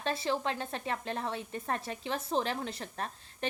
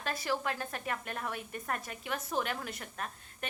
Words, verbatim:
आता शेव पाडण्यासाठी आपल्याला हवा इथे साचा किंवा सोऱ्या म्हणू शकता.